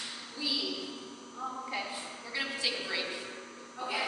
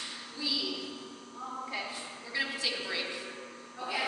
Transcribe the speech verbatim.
Weed. Oh, okay. We're going to take a break. Okay.